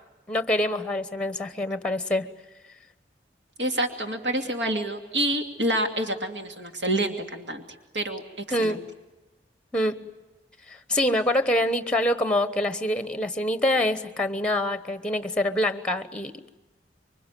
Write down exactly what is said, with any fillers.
no queremos dar ese mensaje, me parece. Exacto, me parece válido. Y la, ella también es una excelente cantante, pero Mm, excelente. mm. Sí, me acuerdo que habían dicho algo como que la sire- la sirenita es escandinava, que tiene que ser blanca, y